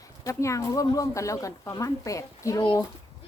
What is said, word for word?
กับยางร่วมๆกันแล้วกันประมาณแปดกิโล